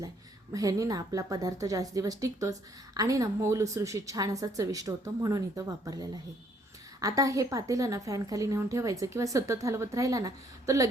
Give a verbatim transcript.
ह्याने ना आपला पदार्थ जास्त दिवस टिकतोच आणि ना मऊ लुसलुशीत छान असा चविष्ट होतो, म्हणून इथं वापरलेला आहे. आता हे पातेलं ना फॅनखाली नेऊन ठेवायचं किंवा सतत हलवत राहिला ना तर